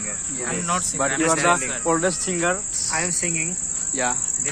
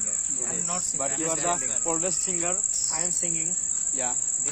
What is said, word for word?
Yes. I'm not singing. But I'm you are the sir. oldest singer. I am singing. Yeah.